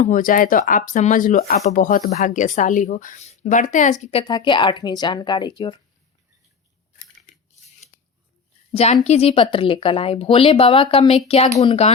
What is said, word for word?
हो जाए तो आप समझ लो आप बहुत भाग्यशाली हो। बढ़ते हैं आज की कथा के आठवीं जानकारी की ओर। जानकी जी पत्र लेकर आए। भोले बाबा का मैं क्या गुणगान